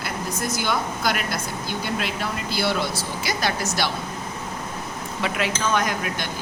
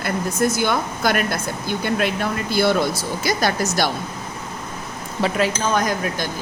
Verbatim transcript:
and this is your current asset. You can write down it here also, okay, that is down, but right now I have written